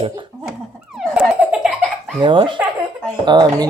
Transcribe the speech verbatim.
Ne var? Hayır. Aa,